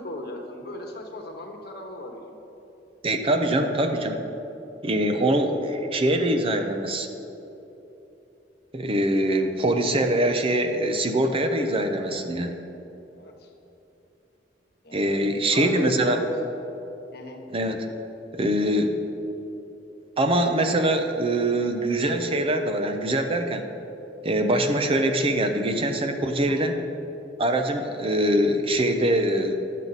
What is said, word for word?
olacaksın. Böyle saçma sapan bir tarafı var işin. E tabii canım, tabii canım. E, onu şeye de izah edemezsin. E, polise veya şeye, sigortaya da izah edemezsin yani. Evet. E, şeydi Maalesef mesela, maalesef. Hı hı. evet. E, ama mesela e, güzel şeyler de var. Yani güzel derken e, başıma şöyle bir şey geldi. Geçen sene Kocaeli'den aracım e, şeyde